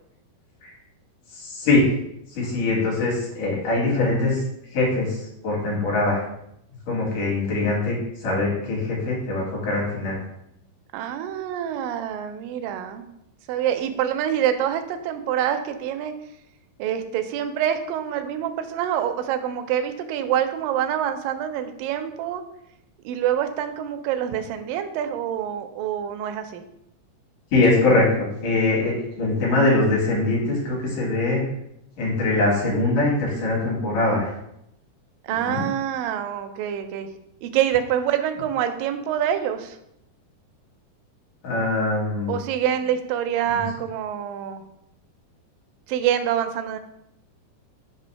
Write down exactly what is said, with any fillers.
Sí, sí, sí, entonces eh, hay diferentes jefes por temporada. Es como que intrigante saber qué jefe te va a tocar al final. Ah, mira, sabía. Y por lo menos, y de todas estas temporadas que tiene, este, siempre es con el mismo personaje, o, o sea, como que he visto que igual como van avanzando en el tiempo y luego están como que los descendientes, o, o no es así. Sí, es correcto. Eh, el tema de los descendientes creo que se ve entre la segunda y tercera temporada. Ah, ok, ok. Y que y después vuelven como al tiempo de ellos, o Am, siguen la historia como siguiendo avanzando.